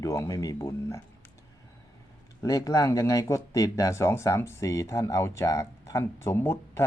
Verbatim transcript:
ดวงไม่มีบุญนะเลขล่างยังไงก็ติดนะสองสามสี่ท่านเอาจากท่านสมมุติ